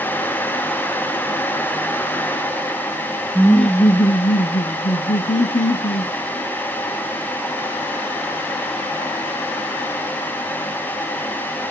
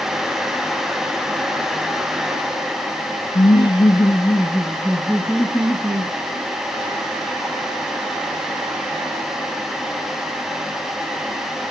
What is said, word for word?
(no speech)